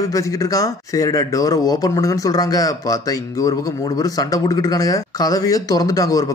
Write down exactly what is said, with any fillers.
பேசிக்கிட்டு இருக்கான். சரிடா டோரை ஓபன் பண்ணுங்கன்னு சொல்றாங்க. பார்த்தா இங்க ஒரு பக்கம் மூணு பேரும் சண்டை போட்டுக்கிட்டு இருக்கானுங்க. கதவையே திறந்துட்டாங்க ஒரு பக்கம்.